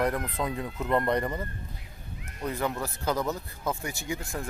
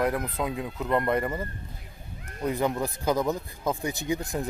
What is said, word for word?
Bayramın son günü, Kurban Bayramı'nın. O yüzden burası kalabalık. Hafta içi gelirseniz